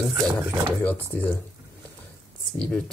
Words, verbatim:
Vielleicht habe ich mal gehört, diese Zwiebel.